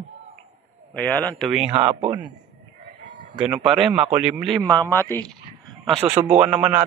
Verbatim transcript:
Kaya lang tuwing hapon, ganun pa rin, makulimlim, mga matik. Ang susubukan naman natin